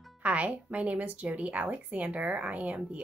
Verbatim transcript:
Hi, my name is Jody Alexander. I am the